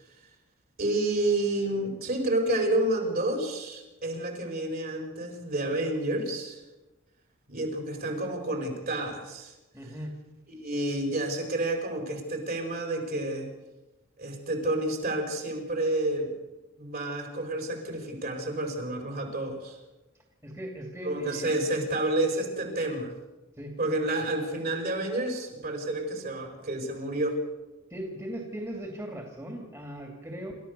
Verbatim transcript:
Y sí, creo que Iron Man dos es la que viene antes de Avengers. Y es porque están como conectadas. Ujú. Y ya se crea como que este tema de que este Tony Stark siempre va a escoger sacrificarse para salvarlos a todos. Es que, es Como que se, que, se establece este tema. sí, Porque en la- al final de Avengers pareciera que se va, que se murió. ti- tienes, tienes de hecho razón. Ah, creo